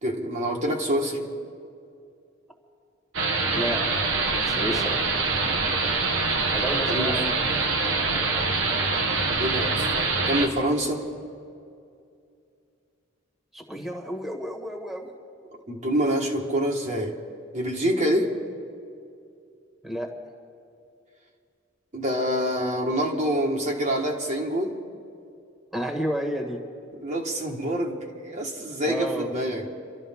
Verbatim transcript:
ما انا قلت لك سويسرا. لا، سويسرا دولة في مصر. أم فرنسا. صغيرة أوي أوي أوي أوي أوي. دول مالهاش في الكورة ازاي؟ دي بلجيكا دي؟ لا. ده رونالدو مسجل عليها تسعين جول. ايوه هي دي. لوكسمبورج يا اسطى ازاي جت في اه دماغك؟